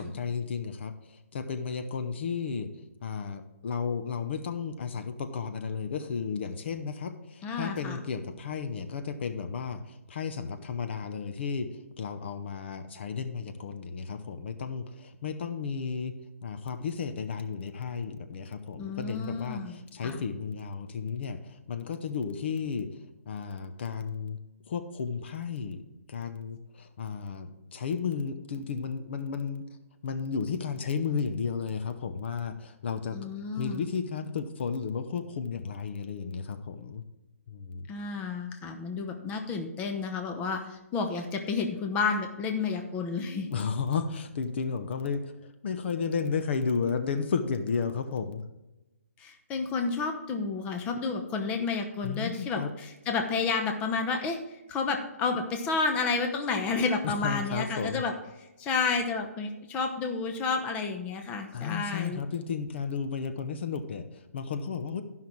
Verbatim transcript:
สนใจจริงๆอะครับจะเป็นมายากลที่อ่าเราเราไม่ต้องอาศัยอุปกรณ์อะไรเลยก็คืออย่างเช่นนะครับอาถ้าเป็นค่ะเกี่ยวกับไพ่เนี่ยก็จะเป็นแบบว่าไพ่สำหรับธรรมดาเลยที่เราเอามาใช้เล่นมายากลอย่างเงี้ยครับผมไม่ต้องไม่ต้องมีอ่าความพิเศษใดๆอยู่ในไพ่แบบเนี้ยครับผมอืก็เน้นแบบว่ามใช้ค่ะฝีมือเอาทีนี้เนี่ยมันก็จะอยู่ที่อ่าการควบคุมไพ่การอ่าใช้มือจริงๆมันมันมัน มันอยู่ที่การใช้มืออย่างเดียวเลยครับผมว่าเราจะอืมีม วิธีการฝึกฝนหรือว่าควบคุมอย่างไรอะไรอย่างเงี้ยครับผมอืมอาค่ะมันดูแบบน่าตื่นเต้นนะคะแบบว่าบอกอยากจะไปเห็นคุณบ้านแบบเล่นไมายากลเลย อ๋อจริงๆผมก็ไม่ไม่ค่อยได้เล่นให้ใครดูอะเน้นฝึกอย่างเดียวครับผมเป็นคนชอบดูค่ะชอบดูแบบคนเล่นไมายากลอืด้วยที่แบบมครับจะแบบพยายามแบบประมาณว่าเอ๊ะเขาแบบเอาแบบไปซ่อนอะไรไว้ตรงไหนอะไรแบบประมาณคเนี้ยรับผมค่ะก็จะแบบใช่จะแบบเฮ้ยชอบดูชอบอะไรอย่างเงี้ยค่ะอาใช่ใช่ครับจริงๆการดูไมายากลให้สนุกเนี่ยบางคนเขาบอกว่าเฮ้ย